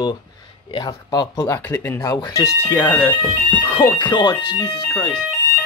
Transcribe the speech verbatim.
So yeah, I'll, I'll put that clip in now. Just here. The, oh God, Jesus Christ.